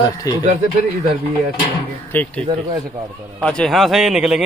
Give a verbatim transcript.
उधर से फिर इधर भी ऐसे ठीक ठीक इधर को ऐसे काटता है। अच्छा हाँ सही निकलेंगे।